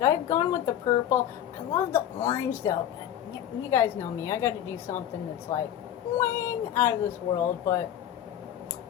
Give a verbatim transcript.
I've gone with the purple. I love the orange though. You guys know me. I got to do something that's like wing out of this world, but